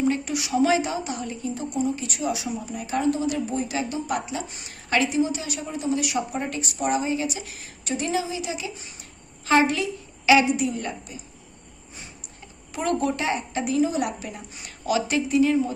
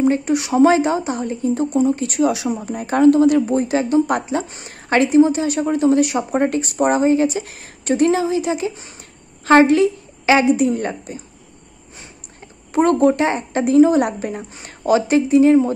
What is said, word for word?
তোমরা একটু সময় দাও তাহলে কিন্তু কোনো কিছুই অসম্ভব নয়, কারণ তোমাদের বই তো একদম পাতলা। আর ইতিমধ্যে আশা করি তোমাদের সবকটা টেক্সট পড়া হয়ে গেছে, যদি না হয়ে থাকে হার্ডলি একদিন লাগবে, পুরো গোটা একটা দিনও লাগবে না, অর্ধেক দিনের মধ্যে